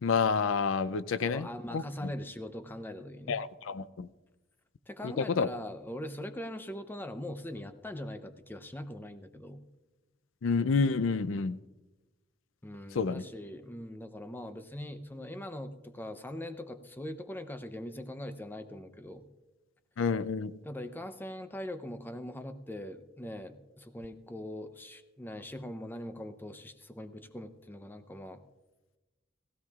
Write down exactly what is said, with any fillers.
まあ、ぶっちゃけね。あ任される仕事を考えたときにね。って考えたら、俺それくらいの仕事ならもうすでにやったんじゃないかって気はしなくもないんだけど。うんうんうんうん。うん、そうだね。だし、うん、だからまあ別にその今のとかさんねんとかそういうところに関しては厳密に考える必要はないと思うけど、うんうん、ただいかんせん体力も金も払ってね、そこにこう、ね、資本も何もかも投資してそこにぶち込むっていうのがなんかまあ